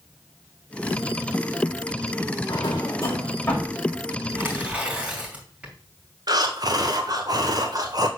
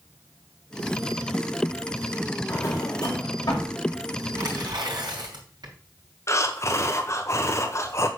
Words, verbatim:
(no speech)